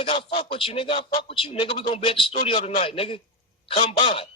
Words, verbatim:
I gotta fuck with you, nigga. I fuck with you, nigga. We gonna be at the studio tonight, nigga. Come by.